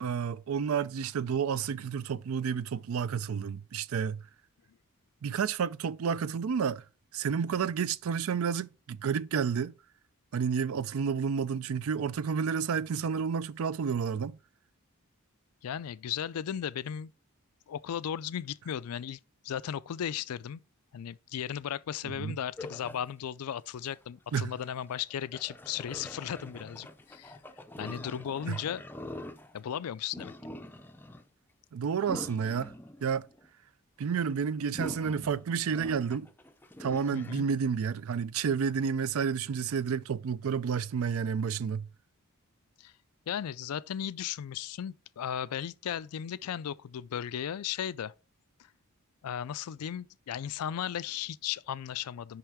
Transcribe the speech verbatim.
Ee, Onun harici işte Doğu Asya Kültür Topluluğu diye bir topluluğa katıldım. İşte birkaç farklı topluluğa katıldım da senin bu kadar geç tanışman birazcık garip geldi. Hani niye bir atılımda bulunmadın? Çünkü ortak hobilere sahip insanlar olmak çok rahat oluyor oralardan. Yani güzel dedin de benim okula doğru düzgün gitmiyordum. Yani ilk zaten okul değiştirdim. Hani diğerini bırakma Hı hı. sebebim de artık zamanım doldu ve atılacaktım. Atılmadan hemen başka yere geçip süreyi sıfırladım birazcık. Yani durum bu olunca ya bulamıyormuşsun demek ki. Doğru aslında ya. Ya bilmiyorum, benim geçen sene hani farklı bir şehre geldim. Hı Tamamen hı. bilmediğim bir yer. Hani bir çevre edineyim vesaire düşüncesiyle direkt topluluklara bulaştım ben yani en başında. Yani zaten iyi düşünmüşsün. Aa, Ben ilk geldiğimde kendi okuduğu bölgeye şeydi. Aa, Nasıl diyeyim? Ya insanlarla hiç anlaşamadım.